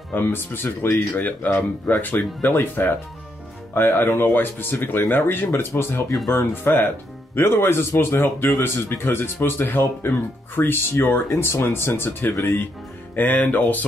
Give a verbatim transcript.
um, specifically um, actually belly fat. I, I don't know why specifically in that region, but it's supposed to help you burn fat. The other ways it's supposed to help do this is because it's supposed to help increase your insulin sensitivity and also